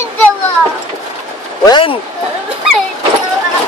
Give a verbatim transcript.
When?